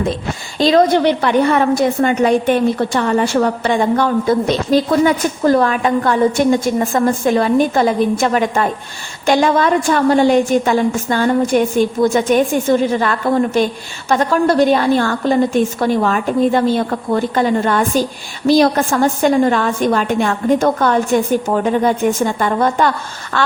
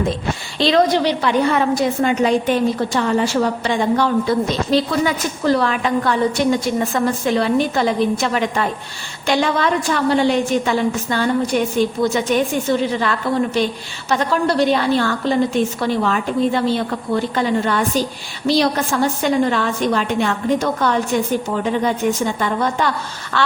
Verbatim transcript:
ఈరోజు మీరు పరిహారం చేసినట్లయితే మీకు చాలా శుభప్రదంగా ఉంటుంది. మీకున్న చిక్కులు, ఆటంకాలు, చిన్న చిన్న సమస్యలు అన్నీ తొలగించబడతాయి. తెల్లవారుజామున లేచి తలంటు స్నానము చేసి పూజ చేసి సూర్యుడు రాకమునుపే పదకొండు బిర్యానీ ఆకులను తీసుకొని వాటి మీద మీ యొక్క కోరికలను రాసి మీ యొక్క సమస్యలను రాసి వాటిని అగ్నితో కాల్చేసి పౌడర్గా చేసిన తర్వాత